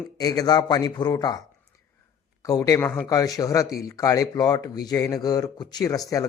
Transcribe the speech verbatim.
एकदा पाणीपुरवठा. कवठे महांकाळ शहरातील काळे प्लॉट विजयनगर कुच्ची रस्त्याला